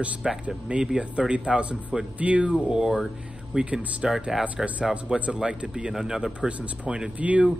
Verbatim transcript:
perspective, maybe a thirty thousand foot view, or we can start to ask ourselves, what's it like to be in another person's point of view?